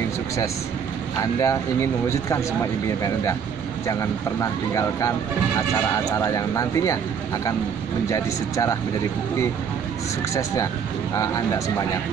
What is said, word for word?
Sukses. Anda ingin mewujudkan semua impian Anda, jangan pernah tinggalkan acara-acara yang nantinya akan menjadi sejarah, menjadi bukti suksesnya uh, Anda semuanya.